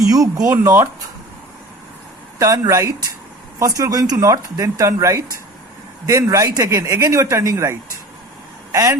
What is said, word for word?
You go north, turn right. First you are going to north, then turn right, then right again. Again you are turning right. And